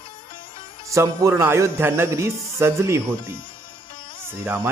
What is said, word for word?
संपूर्ण अयोध्या नगरी सजली होती. श्रीरामा